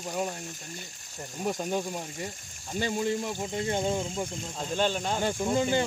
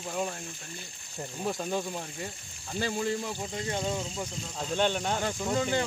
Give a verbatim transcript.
பரவாயில்ல எங்களுக்கு தண்ணி ரொம்ப சந்தோஷமா இருக்கு. அன்னை மூலியமா போட்டதுக்கு அதாவது ரொம்ப சந்தோஷம். அதெல்லாம் இல்லைன்னா சொன்னோடனே